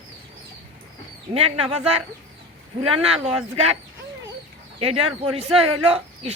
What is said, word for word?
মেঘনা বাজার পুরানা লজঘাট এটার পরিচয় হলো